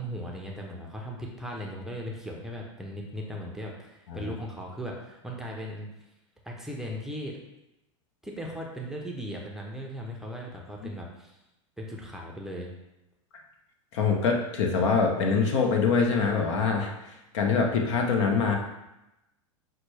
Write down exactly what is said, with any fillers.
หัวอะไรเงี้ยแต่เหมือนเขาทำผิดพลาดอะไรมันก็เลยเขียวแค่แบบเป็นนิดๆแต่เหมือนที่แบบเป็นลูกของเขาคือแบบมันกลายเป็นอุบิเหตุที่ที่เป็นข้อเป็นเรื่องที่ดีอ่ะเป็นนั้นเรื่องที่ทำให้เขาได้แบบว่าเป็นแบบเป็นจุดขายไปเลยครับผมก็ถือซะว่าเป็นเรื่องโชคไปด้วยใช่ไหมแบบว่าการที่แบบผิดพลาดตรงนั้นมา